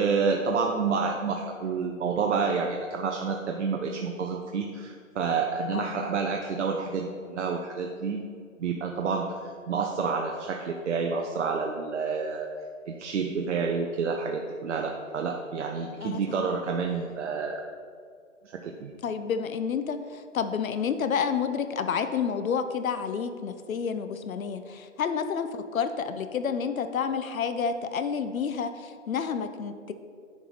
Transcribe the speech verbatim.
آآ طبعًا مع مح الموضوع بقى يعني أنا كمان عشان أنا التمرين ما بقيتش منتظم فيه، فإن أنا أحرق بقى الأكل ده والحاجات دي كلّها والحاجات دي، بيبقى طبعًا مأثّر على الشكل بتاعي، مأثّر على ال الshape بتاعي وكده الحاجات دي كلّها لأ، فلأ يعني أكيد أنا ليه ضرر فاهماك. كمان آآ بشكل كبير. طيب بما إن أنت طب بما إن أنت بقى مُدرك أبعاد الموضوع كده عليك نفسيًا وجسمانيًا، هل مثلًا فكّرت قبل كده إن أنت تعمل حاجة تقلل بيها نَهَمك ن ت